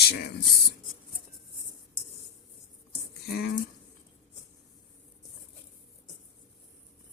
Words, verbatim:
sections. Okay.